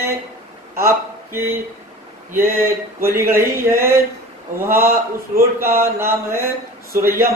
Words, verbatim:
आपकी ये कोलीगढ़ी है, वहाँ उस रोड का नाम है सुरैया